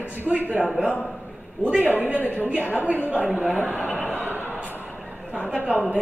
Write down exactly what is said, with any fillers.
지고 있더라고요. 오 대 영이면 경기 안 하고 있는 거 아닌가요? 안타까운데.